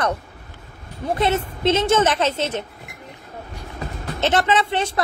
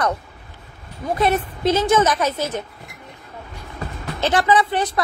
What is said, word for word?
মুখের spilling jail দেখাইছে, এই যে এটা আপনারা ফ্রেশ